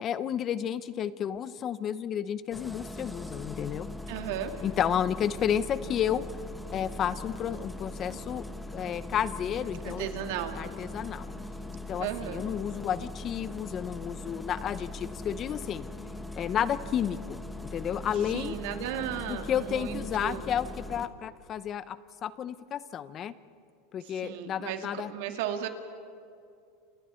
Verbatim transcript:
É, o ingrediente que que eu uso são os mesmos ingredientes que as indústrias usam, entendeu? Aham. Então, a única diferença é que eu, eh, faço um pro um processo, eh, caseiro, então Artesanal. artesanal. Então, assim, eu Aham. não uso aditivos, eu não uso na aditivos que eu digo assim, eh, nada químico, entendeu? Além Sim, do nada que eu tenho que usar, que muito. é o que pra pra fazer a a saponificação, né. Porque Sim, nada mas co nada mas só usa